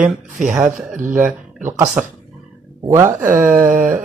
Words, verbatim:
في هذا القصر. و